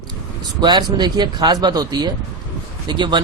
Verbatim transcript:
squares में देखिए खास बात होती है, देखिए वन